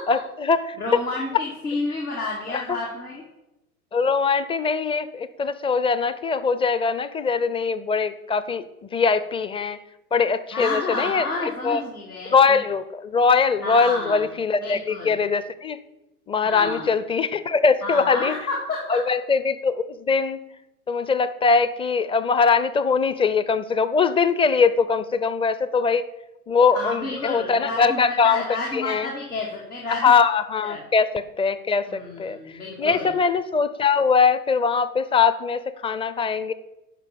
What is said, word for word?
Romantic scene भी बना दिया साथ में। रोमांटिक नहीं, ये एक तरह से हो जाना कि हो जाएगा ना कि जैसे नहीं बड़े काफी वीआईपी हैं, बड़े अच्छे हाँ जैसे नहीं हाँ हाँ एक समझ गई मैं रॉयल कि रॉयल रॉयल वाली हाँ फील आ जाएगी कि बिल्कुल। अरे जैसे नहीं महारानी हाँ चलती है वैसी वाली। हाँ और वैसे भी तो उस दिन तो मुझे लगता है कि अब महारानी तो होनी चाहिए कम से कम उस दिन के लिए, तो कम से कम वैसे तो भाई वो हाँ उम, बिल्कुल, होता है ना घर का काम राजमाता करती हैं। राजमाता भी कह सकते हैं, हाँ राजमाता की हाँ तरह। कह सकते हैं कह सकते हैं। हम्म यही बिल्कुल। सब मैंने सोचा हुआ है, फिर वहां पे साथ में से खाना खाएंगे,